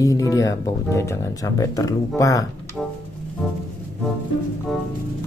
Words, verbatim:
Ini dia bautnya, jangan sampai terlupa.